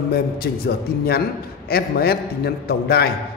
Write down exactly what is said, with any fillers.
mềm chỉnh sửa tin nhắn ét em ét, tin nhắn tổng đài